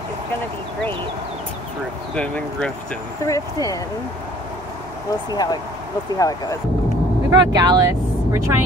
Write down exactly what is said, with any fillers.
It's gonna be great. Thriftin' and griftin'. Thriftin'. We'll see how it we'll see how it goes. We brought Gallus. We're trying